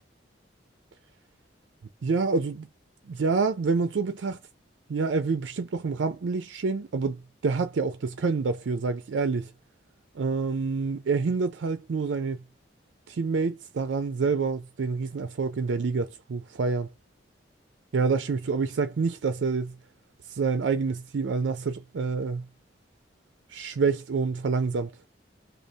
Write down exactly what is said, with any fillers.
Ja, also, ja, wenn man so betrachtet, ja, er will bestimmt noch im Rampenlicht stehen, aber der hat ja auch das Können dafür, sage ich ehrlich. Ähm, er hindert halt nur seine Teammates daran, selber den Riesenerfolg in der Liga zu feiern. Ja, da stimme ich zu, aber ich sage nicht, dass er jetzt sein eigenes Team Al-Nassr äh, schwächt und verlangsamt.